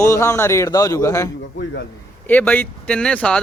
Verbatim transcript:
ਉਸ ਹਿਸਾਬ ਨਾਲ ਰੇਟ ਦਾ ਹੋ ਜਾਊਗਾ ਹੈ ਕੋਈ ਗੱਲ ਨਹੀਂ। ਇਹ ਬਈ ਤਿੰਨੇ ਸਾਧ